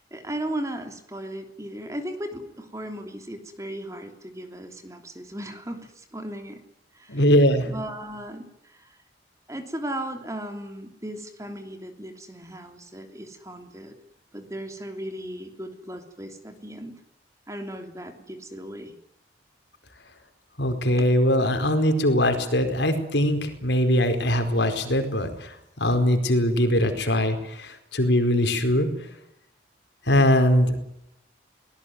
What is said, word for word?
I don't want to spoil it either. I think with horror movies, it's very hard to give a synopsis without spoiling it. Yeah. But it's about um, this family that lives in a house that is haunted, but there's a really good plot twist at the end. I don't know if that gives it away. Okay, well, I- I'll need to watch that. I think maybe I, I have watched it, but I'll need to give it a try to be really sure. And